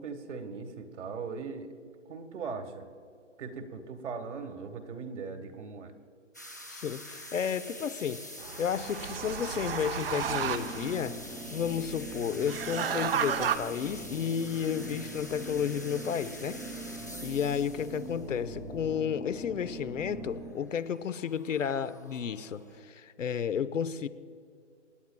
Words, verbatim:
Pensei nisso e tal, e como tu acha? Porque, tipo, tu falando, eu vou ter uma ideia de como é. Sim. É, tipo assim, eu acho que quando você investe em tecnologia, vamos supor, eu sou um servidor do país e eu invisto na tecnologia do meu país, né? E aí o que é que acontece? Com esse investimento, o que é que eu consigo tirar disso? É, eu consigo